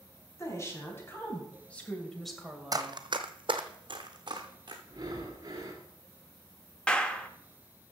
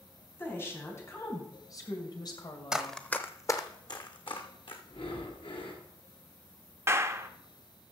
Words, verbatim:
"They shan't come," screamed Miss Carlyle.